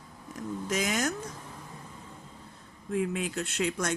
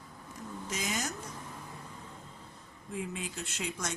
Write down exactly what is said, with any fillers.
and then we make a shape like